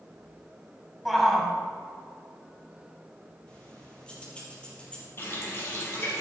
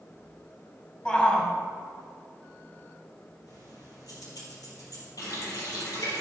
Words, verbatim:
Wow.